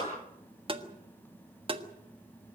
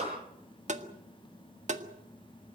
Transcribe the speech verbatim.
(no speech)